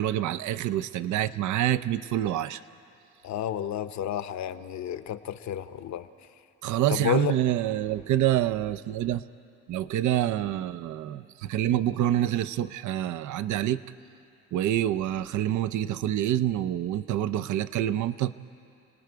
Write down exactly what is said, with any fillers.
الواجب على الاخر واستجدعت معاك مية فل وعشرة. اه والله بصراحة يعني كتر خيرها والله. خلاص طب يا بقول عم، لك، لو كده اسمه ايه ده، لو كده هكلمك بكره وانا نازل الصبح، اعدي عليك وايه، واخلي ماما تيجي تاخد لي اذن، وانت برضه هخليها تكلم مامتك